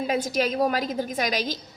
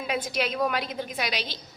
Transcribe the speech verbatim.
intensity आएगी वो हमारी किधर की साइड आएगी,